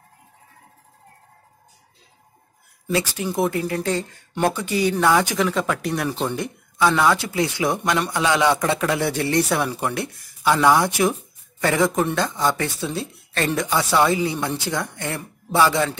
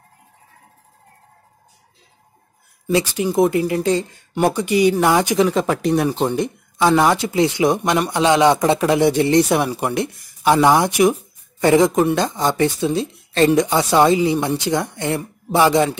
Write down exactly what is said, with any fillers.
next ఇంకోటి ఏంటంటే మొక్కకి నాచు కనుక పట్టింది అనుకోండి, ఆ నాచు ప్లేస్లో మనం అలా అలా అక్కడక్కడ జల్లేసామనుకోండి, ఆ నాచు పెరగకుండా ఆపేస్తుంది అండ్ ఆ సాయిల్ని మంచిగా బాగా అంటే